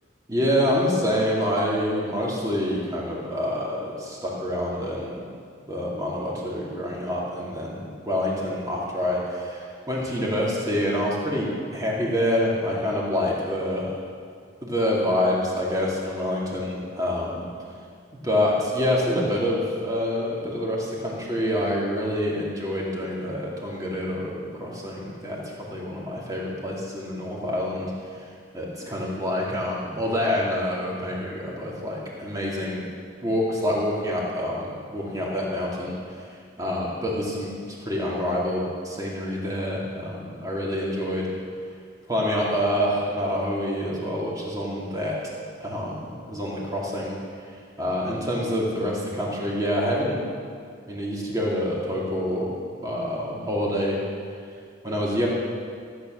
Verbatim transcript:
Yeah, I'm the same. I mostly kind of, uh, stuck around in the Vanuatu growing up and then Wellington after I went to university, and I was pretty happy there. I kind of like the the vibes, I guess, in Wellington. Um, but yeah, I've seen a bit of uh, bit of the rest of the country. I really enjoyed doing the Tongariro crossing. That's probably one of my favourite places in the North Island. It's kind of like, um, well, that and uh, Opangu are both like amazing walks, like walking up, um, walking up that mountain. Um, but there's some, some pretty unrivaled scenery there. Um, I really enjoyed climbing up uh, Ngārahui as well, which is on that, um, is on the crossing. Uh, in terms of the rest of the country, yeah, I haven't, I mean, I used to go to Taupo uh, holiday when I was young,